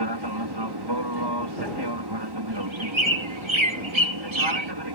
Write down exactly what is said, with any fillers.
(no speech)